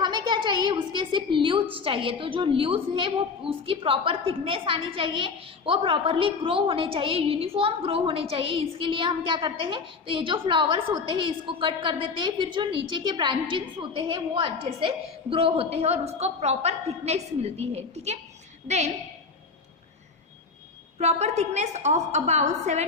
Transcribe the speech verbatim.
हमें क्या चाहिए, उसके सिर्फ लीव्स चाहिए। तो जो लीव्स है वो उसकी प्रॉपर थिकनेस आनी चाहिए, वो प्रॉपरली ग्रो होने चाहिए, यूनिफॉर्म ग्रो होने चाहिए। इसके लिए हम क्या करते हैं, तो ये जो फ्लावर्स होते हैं इसको कट कर देते हैं, फिर जो नीचे के ब्रांचिंग्स होते हैं वो अच्छे से ग्रो होते हैं और उसको प्रॉपर थिकनेस मिलती है। ठीक है, then proper thickness of about seven